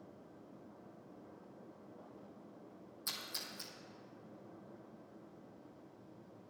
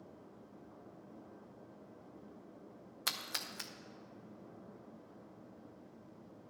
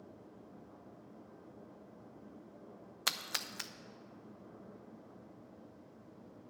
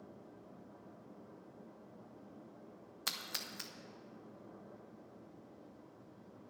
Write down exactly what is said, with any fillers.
(no speech)